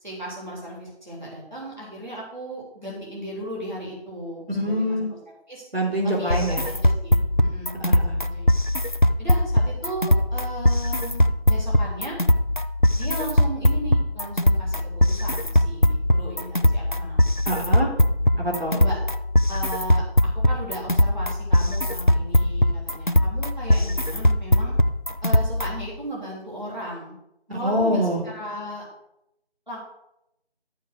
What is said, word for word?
si customer service-nya nggak datang, akhirnya aku gantiin dia dulu di hari itu sebagai Mmm, customer service, bantuin job lain ya? aja sih, mhm, Heeh heeh. udah saat itu, eee, besokannya dia langsung ini nih, langsung kasih keputusan si bro ini kan, si atasan aku. Heeh, apa tuh? "Mbak, eee, aku kan udah observasi kamu selama ini," katanya, "kamu kayaknya memang, eee, sukanya itu ngebantu orang, walaupun nggak Oh. secara lang"